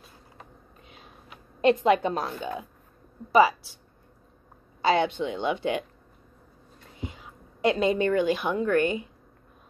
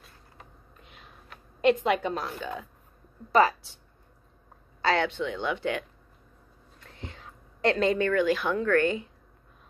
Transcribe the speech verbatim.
It's like a manga. But I absolutely loved it. It made me really hungry.